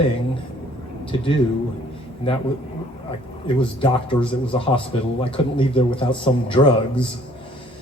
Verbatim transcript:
thing to do, and that was, I, it was doctors, it was a hospital. I couldn't leave there without some drugs.